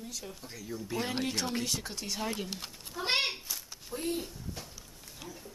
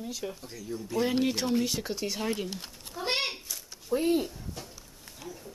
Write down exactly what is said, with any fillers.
Misha. Okay, you're being Why didn't you tell okay? Misha because he's hiding? Come in! Wait!